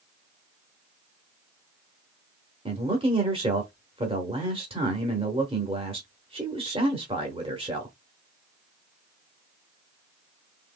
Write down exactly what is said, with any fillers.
And looking at herself for the last time in the looking-glass, she was satisfied with herself.